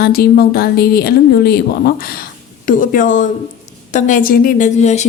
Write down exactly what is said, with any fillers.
ဒီမုတ်တာလေးတွေအဲ့လိုမျိုးလေးပေါ့နော်သူအပြောတငယ်ချင်းတွေနဲ့သူရရှိ